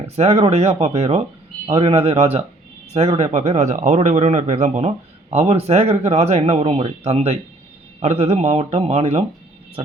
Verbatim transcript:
சேகருடைய அப்பா பேரோ அவர் என்னது ராஜா, சேகருடைய அப்பா பேர் ராஜா, அவருடைய உறவினர் பேர் தான் போனோம். அவர் சேகருக்கு ராஜா என்ன உறவுமுறை? தந்தை. அடுத்தது மாவட்டம், மாநிலம்,